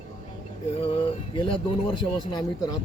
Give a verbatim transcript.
गेल्या दोन वर्षापासून आम्ही तर